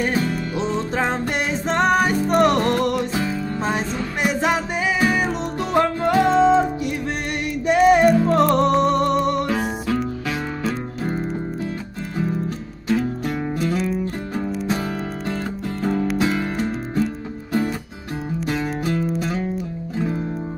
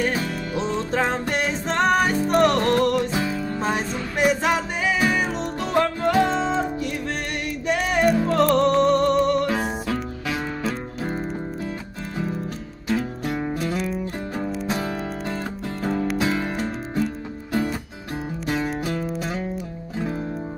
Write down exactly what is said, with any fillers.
Outra vez nós dois, mais um pesadelo do amor que vem depois.